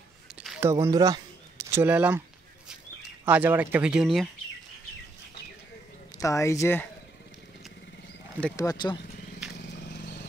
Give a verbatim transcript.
তো বন্ধুরা চলে এলাম আজ আবার একটা ভিডিও নিয়ে। তা এই যে দেখতে পাচ্ছ